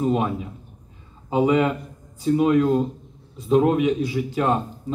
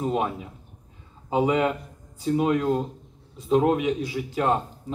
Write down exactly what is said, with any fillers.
існування. Але ціною здоров'я і життя